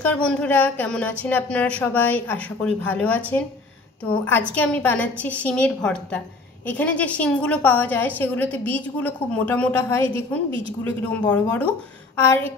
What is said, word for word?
नमस्कार बंधुरा केमन आছেন আপনারা সবাই आशा करी ভালো আছেন। तो आज के आमी बानाচ্ছি শিমের ভর্তা। এখানে যে শিমগুলো পাওয়া যায় সেগুলোতে বীজগুলো খুব মোটা মোটা হয়, দেখুন বীজগুলো কিরকম বড় বড় আর